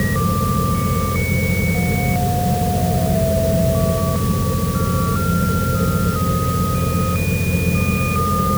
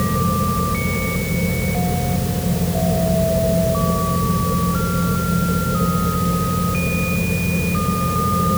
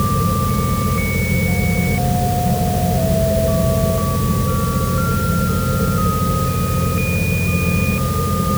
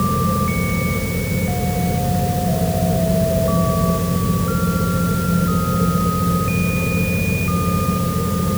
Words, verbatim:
(no speech)